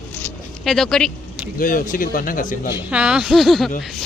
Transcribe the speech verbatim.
ఏదో ఒకటి చికెన్ కొన్నాం కదా సిమ్లాలో